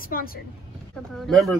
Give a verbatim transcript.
Sponsored. Remember